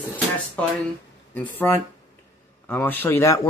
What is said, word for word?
The test button in front. Um, I'll show you that work.